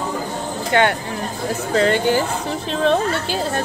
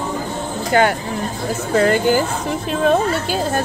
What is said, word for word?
Got an asparagus sushi roll. Look at it.